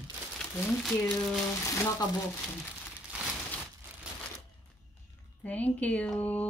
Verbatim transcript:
Thank you. Duha ka book. Thank you.